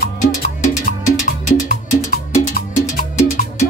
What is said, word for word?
(no speech)